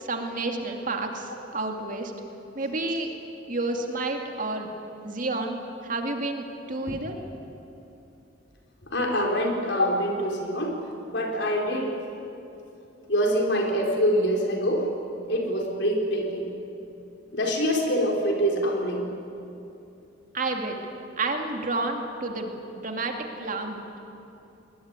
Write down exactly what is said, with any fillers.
some national parks out west. Maybe Yosemite or Zion. Have you been to either? I haven't uh, been to Zion, but I did Yosemite a few years ago. It was breathtaking. The sheer scale of it is humbling. I bet. I am drawn to the dramatic lamp